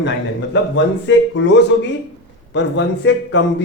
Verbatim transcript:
guideline मतलब one से close होगी पर वन से कम भी